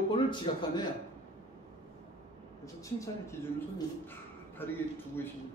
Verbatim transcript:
요거를 지각하네요. 그래서 칭찬의 기준을 손님이 다 다르게 두고 계십니다.